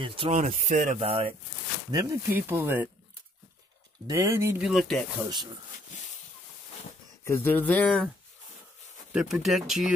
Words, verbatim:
and throwing a fit about it. Them the people that they need to be looked at closer. Because they're there to protect you.